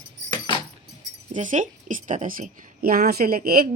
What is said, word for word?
जैसे इस तरह से यहाँ से लेके एक